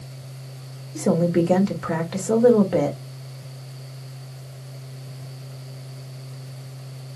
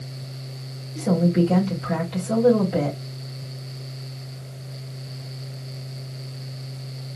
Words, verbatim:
He's only begun to practice a little bit.